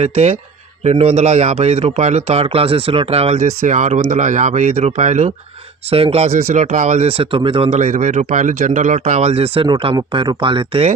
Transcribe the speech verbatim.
అయితే రెండు వందల యాభై ఐదు రూపాయలు, థర్డ్ క్లాస్ ఏసీలో ట్రావెల్ చేస్తే ఆరు వందల యాభై ఐదు రూపాయలు, సెకండ్ క్లాస్ ఏసీలో ట్రావెల్ చేస్తే తొమ్మిది వందల ఇరవై రూపాయలు, జనరల్లో ట్రావెల్ చేస్తే నూట ముప్పై రూపాయలు అయితే